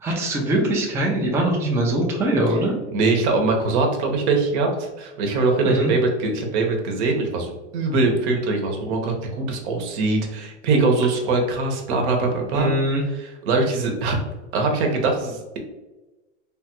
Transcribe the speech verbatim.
Hattest du wirklich keine? Die waren doch nicht mal so teuer, oder? Ne, ich glaube, mein Cousin hat, glaube ich, welche gehabt. Und ich kann mich noch erinnern, ich habe Mhm. Beyblade ge ich habe Beyblade gesehen und ich war so übel im Film drin. Ich war so: „Oh mein Gott, wie gut das aussieht. Pegasus, voll krass, bla bla bla bla bla.“ Und Mhm. dann habe ich diese dann habe ich halt gedacht, das ist